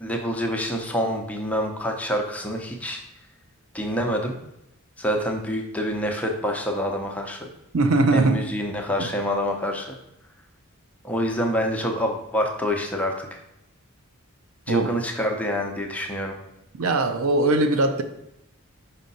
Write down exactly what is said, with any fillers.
Level C beşin son bilmem kaç şarkısını hiç dinlemedim. Zaten büyük de bir nefret başladı adama karşı. Hem müziğine karşı hem adama karşı. O yüzden bence çok abarttı o işler artık. O Cıvkını çıkardı yani diye düşünüyorum. ya o öyle bir